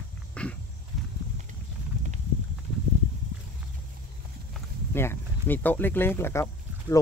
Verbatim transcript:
เนี่ยมีโต๊ะเล็กๆแล้วก็